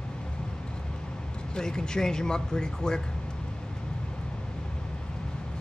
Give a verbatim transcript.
So you can change them up pretty quick.